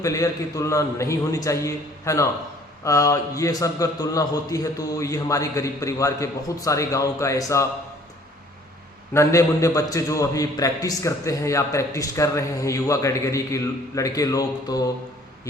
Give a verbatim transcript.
Player की तुलना नहीं होनी चाहिए, है ना। आ, ये सब अगर तुलना होती है तो ये हमारे गरीब परिवार के बहुत सारे गाँव का ऐसा नन्हे मुन्ने बच्चे जो अभी प्रैक्टिस करते हैं या प्रैक्टिस कर रहे हैं, युवा कैटेगरी के लड़के लोग, तो